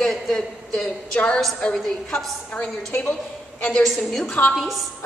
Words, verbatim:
The, the, the jars or the cups are on your table, and there's some new copies